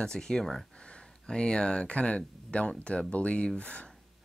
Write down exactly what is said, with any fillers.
sense of humor. I uh, kind of don't uh, believe